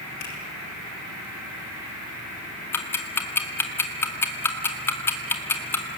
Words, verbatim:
(no speech)